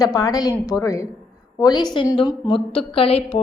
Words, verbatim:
இந்த பாடலின் பொருள், ஒளி சிந்தும் முத்துக்களை போ